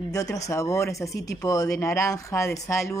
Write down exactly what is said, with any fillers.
de otros sabores, así tipo de naranja, de salud.